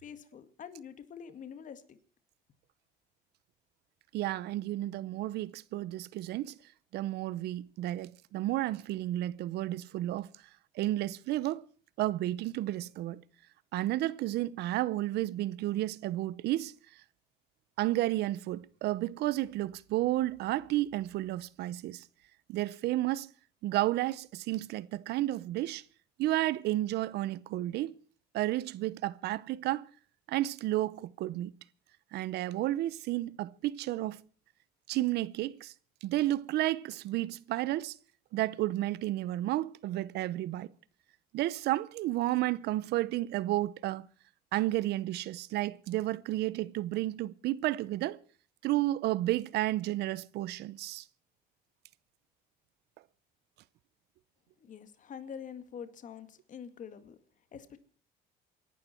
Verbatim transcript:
peaceful, and beautifully minimalistic. Yeah, and you know, the more we explore these cuisines, the more we direct, the more I'm feeling like the world is full of endless flavor or waiting to be discovered. Another cuisine I have always been curious about is Hungarian food uh, because it looks bold, arty, and full of spices. Their famous goulash seems like the kind of dish you had enjoy on a cold day, uh, rich with a paprika and slow cooked meat. And I have always seen a picture of chimney cakes. They look like sweet spirals that would melt in your mouth with every bite. There is something warm and comforting about uh, Hungarian dishes, like they were created to bring two people together through uh, big and generous portions. Yes, Hungarian food sounds incredible, espe-